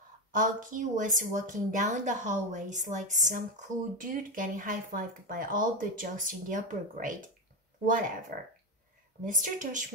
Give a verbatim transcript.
Aoki was walking down the hallways like some cool dude getting high-fived by all the jokes in the upper grade. Whatever. Mister Toshima